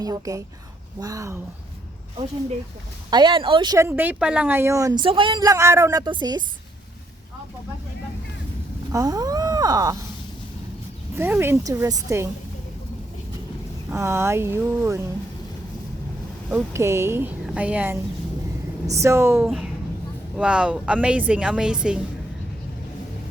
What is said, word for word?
U K. Wow. Ocean Day po. Ayan, Ocean Day pala ngayon. So, ngayon lang araw na to, sis? Opo, basta iba. Ah. Very interesting. Ayun. Okay. Ayan. So, wow. Amazing, amazing.